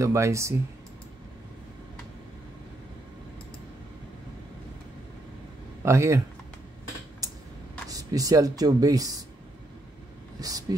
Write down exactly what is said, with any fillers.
बाईसी akhir spesial cubis